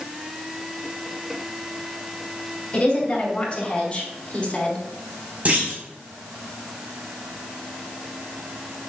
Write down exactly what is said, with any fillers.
"It isn't that I want to hedge," he said.